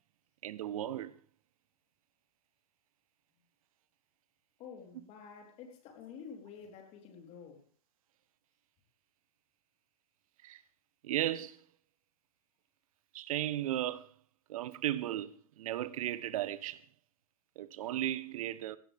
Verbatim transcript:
in the world. Oh, but it's the only way that we can grow. Yes, staying uh, comfortable never create a direction. It's only create a